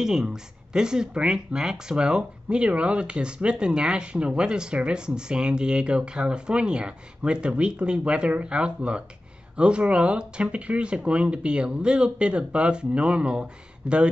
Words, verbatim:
Greetings, this is Brant Maxwell, meteorologist with the National Weather Service in San Diego, California, with the weekly weather outlook. Overall, temperatures are going to be a little bit above normal, though